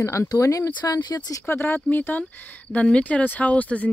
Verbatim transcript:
in Antonia mit zweiundvierzig Quadratmetern. Dann mittleres Haus, da sind